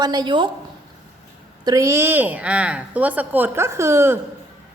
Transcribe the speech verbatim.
วรรณยุกต์ตรีอ่าตัวสะกดก็คือ